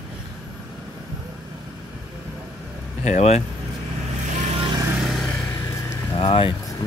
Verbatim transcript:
Hiệu ơi. Rồi